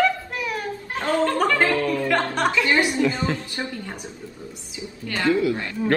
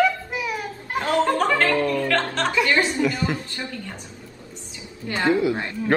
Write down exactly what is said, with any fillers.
Oh my oh. god. There's no choking hazard with those two. Yeah, good. Right.